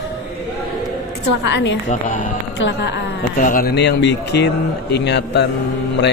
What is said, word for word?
Kecelakaan ya? Kecelakaan. Kecelakaan. Kecelakaan ini yang bikin ingatan mereka